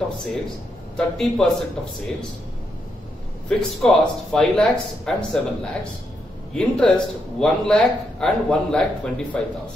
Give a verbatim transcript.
of sales, thirty percent of sales, fixed cost five lakhs and seven lakhs, interest one lakh and one lakh twenty-five thousand.